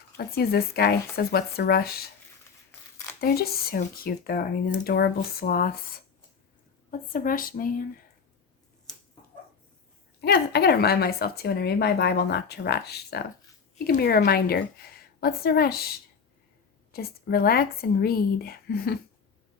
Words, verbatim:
Let's use this guy. It says, what's the rush? They're just so cute, though. I mean, these adorable sloths. What's the rush, man? I gotta, I gotta remind myself, too, when I read my Bible not to rush. So it can be a reminder. What's the rush? Just relax and read.